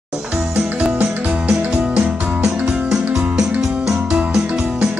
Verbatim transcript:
(no speech)